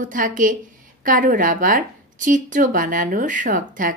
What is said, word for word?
থাকে, কারোর আবার চিত্র বানানোর শখ থাকে।